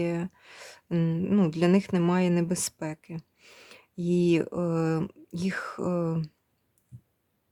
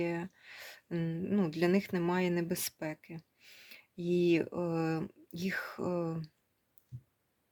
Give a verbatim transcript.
ну, для них немає небезпеки. І е, їх е,